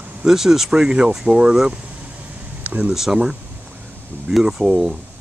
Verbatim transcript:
This is Spring Hill, Florida in the summer. Beautiful